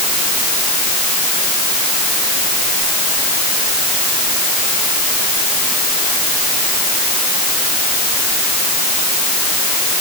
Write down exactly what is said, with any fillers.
(no speech)